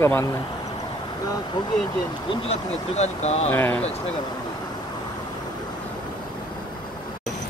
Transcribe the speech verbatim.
맞네. 아, 거기에 이제 먼지 같은 게 들어가니까 네. 차이가 나는 거죠.